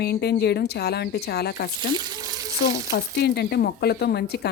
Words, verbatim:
Maintain చేయడం చాలా అంటే చాలా కష్టం. సో ఫస్ట్ ఏంటంటే మొక్కలతో మంచి